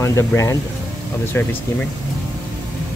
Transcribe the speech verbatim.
on the brand of the surface steamer.